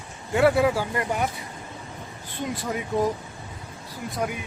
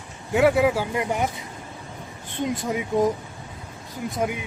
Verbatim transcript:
धेरै धेरै धन्यवाद सुनसरीको सुनसरी